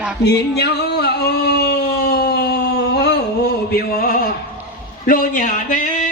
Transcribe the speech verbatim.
nhìn nhau biểu lô nhà bé